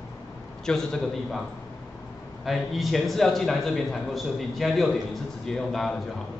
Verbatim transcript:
就是这个地方。哎，以前是要进来这边才能够设定，现在六点零是直接用拉的就好了。